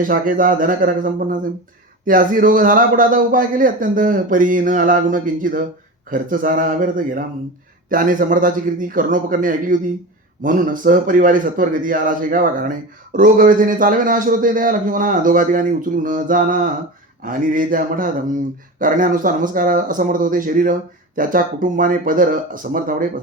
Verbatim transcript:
शाखेचा धनकरक संपन्न असे. ते अशी रोग झाला पुढाचा उपाय केले अत्यंत परी न आला गुण किंचित खर्च सारा व्यर्थ गेला. त्याने समर्थाची कीर्ती कर्णोपकरणे ऐकली होती म्हणून सहपरिवारी सत्वरगती आला शेगावा कारणे रोग व्यथेने चालवे ना श्रोते त्या लक्ष्मणा दोघा तिघांनी उचलून जाना आणि रे त्या मठात करण्यानुसार नमस्कार असमर्थ होते शरीर. त्याच्या कुटुंबाने पदर असमर्थ आवडे